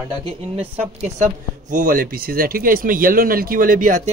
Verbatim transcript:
के इनमें सब के सब वो वाले पीसेज है, ठीक है। इसमें येलो नलकी वाले भी आते हैं